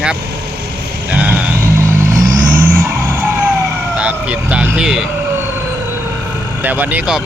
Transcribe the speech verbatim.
ครับต่างถิ่นต่างที่แต่วันนี้ก็